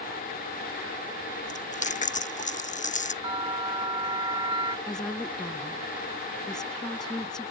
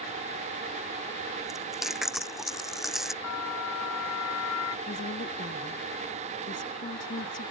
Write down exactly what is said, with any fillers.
As I looked down, his countenance